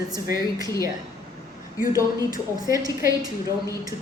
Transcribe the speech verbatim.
It's very clear. You don't need to authenticate, you don't need to